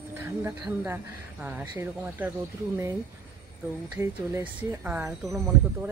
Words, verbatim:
ঠান্ডা ঠান্ডা, আর সেরকম একটা রোদ্রু নেই। তো উঠেই চলে এসেছি। আর তোমরা মনে করতে পারো